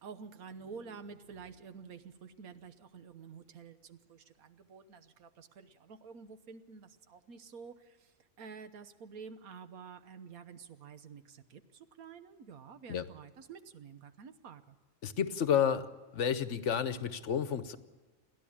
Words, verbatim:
Auch ein Granola mit vielleicht irgendwelchen Früchten werden vielleicht auch in irgendeinem Hotel zum Frühstück angeboten. Also ich glaube, das könnte ich auch noch irgendwo finden. Das ist auch nicht so äh, das Problem. Aber ähm, ja, wenn es so Reisemixer gibt, so kleine, ja, wäre Ja. ich bereit, das mitzunehmen, gar keine Frage. Es gibt sogar welche, die gar nicht mit Strom funktionieren.